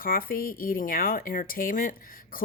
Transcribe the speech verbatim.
coffee, eating out, entertainment,